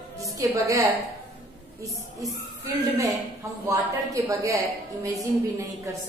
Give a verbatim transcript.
जिसके बगैर इस इस फील्ड में हम वाटर के बगैर इमेजिन भी नहीं कर सकते।